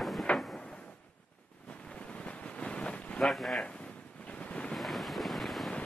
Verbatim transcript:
Not now.